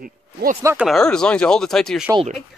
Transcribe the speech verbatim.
Well, it's not going to hurt as long as you hold it tight to your shoulder.